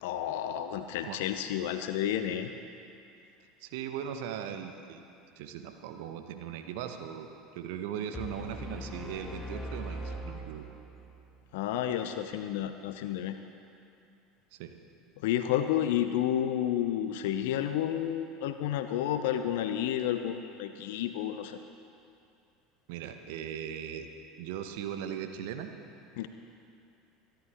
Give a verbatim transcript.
Oh, contra el Bueno, Chelsea igual se le viene. sí, bueno, o sea, el, el Chelsea tampoco tiene un equipazo. Yo creo que podría ser una buena final, sí, el veintiocho de mayo, si no me equivoco. Ah, ya, o sea, fin de, a fin de mes. Sí. Oye, Joaco, ¿y tú seguís algún, alguna copa, alguna liga, algún equipo, no sé? Mira, eh, yo sigo en la liga chilena.